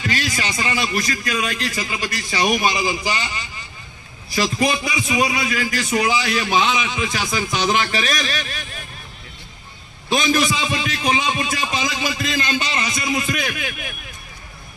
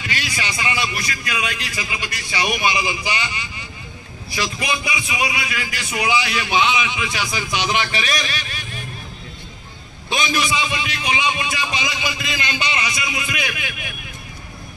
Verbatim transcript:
शासनानं घोषित केलेलं आहे की छत्रपती शाहू महाराजांचा शतकोत्तर सुवर्ण जयंती सोहळा हे महाराष्ट्र शासन साजरा करेल। दोन दिवसापूर्वी कोल्हापूरच्या पालकमंत्री नामदार हसन मुश्रीफ